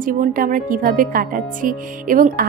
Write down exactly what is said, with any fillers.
জীবনটা আমরা কিভাবে কাটাচ্ছি এবং